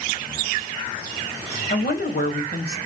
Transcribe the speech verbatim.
I wonder where we can